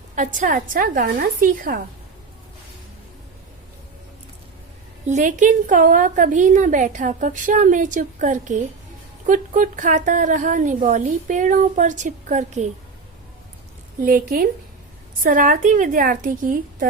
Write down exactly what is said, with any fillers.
अच्छा अच्छा गाना सीखा, लेकिन कौआ कभी न बैठा कक्षा में चुप करके, कुट कुट खाता रहा निबोली पेड़ों पर छिप करके। लेकिन शरारती विद्यार्थी की